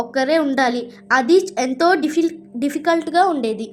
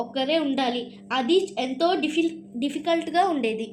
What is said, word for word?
ఒక్కరే ఉండాలి. అది ఎంతో డిఫి డిఫికల్ట్గా ఉండేది.